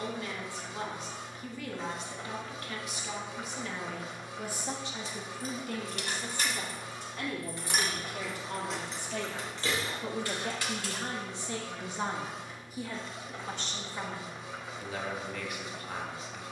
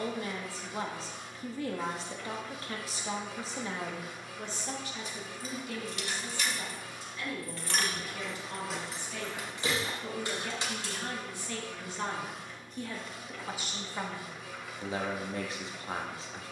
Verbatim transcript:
old man as he was, he realized that Doctor Kent's strong personality was such as would prove dangerous since he left anyone who didn't care to call him in his favor. But we were getting behind the sacred design. He had the question from him. Larry makes his plans.